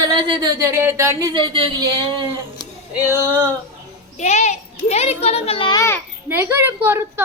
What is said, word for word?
சேர்த்து வச்சாரு தண்ணி சேர்த்து வைக்கலையே. ஐயோ ஏறி குளங்கள்ல நெகிழ பொருத்தம்